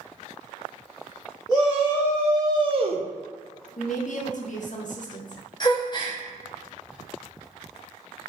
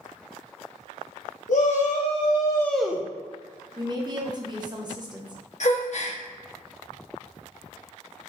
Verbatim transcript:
We may be able to be of some assistance.